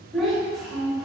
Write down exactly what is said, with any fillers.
Little